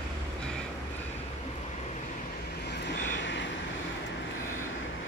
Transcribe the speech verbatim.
(no speech)